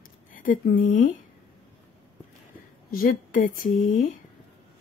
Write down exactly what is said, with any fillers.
وحدتني جدتي